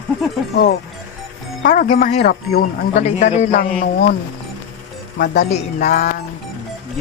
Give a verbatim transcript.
Oh. Parang mahirap yun. Ang dali-dali lang noon. Madali lang.